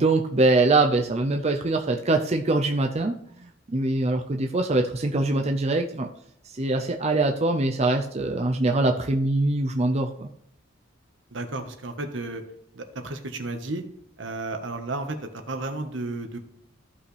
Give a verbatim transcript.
Donc beh, là, beh, ça va même pas être une heure, ça va être quatre-cinq heures du matin. Mais alors que des fois, ça va être cinq heures du matin direct, enfin, c'est assez aléatoire, mais ça reste, heu, en général après minuit où je m'endors, quoi. D'accord, parce qu'en fait, heu, d'a d'après ce que tu m'as dit, heu, alors là, en fait, tu as tu as pas vraiment de de